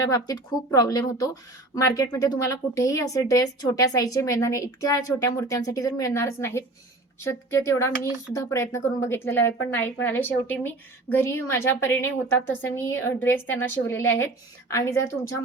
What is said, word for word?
बाबतीत खूप प्रॉब्लेम होतो. मार्केटमध्ये तुम्हाला कुठेही असे ड्रेस छोट्या साईजचे मिळणार नाही, इतक्या छोट्या मूर्त्यांसाठी तर मिळणारच नाहीत. शक्य तेवढा मी सुद्धा प्रयत्न करून बघितलेला आहे, पण नाही मिळाले. शेवटी मी घरी माझ्या परीने होतात तसं मी ड्रेस त्यांना शिवलेले आहेत. आणि जर तुमच्या